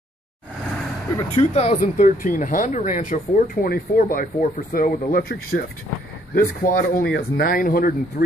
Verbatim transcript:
We have a two thousand thirteen Honda Rancher four twenty four by four for sale with electric shift. This quad only has nine hundred three